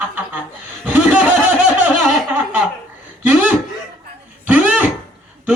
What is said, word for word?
কি কি